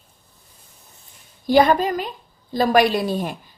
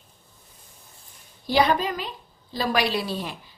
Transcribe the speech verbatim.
यहाँ पे हमें लंबाई लेनी है,